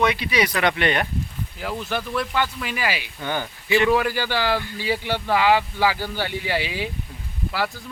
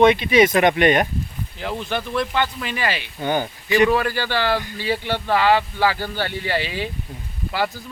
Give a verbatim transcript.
वय किती आहे सर आपल्या या या ऊसाचं वय पाच महिने आहे. फेब्रुवारीच्या एकला आज लागण झालेली आहे. पाचच